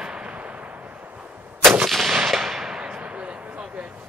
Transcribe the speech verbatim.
It's all good.